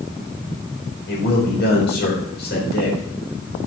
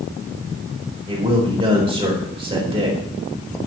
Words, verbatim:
"It will be done, sir," said Dick.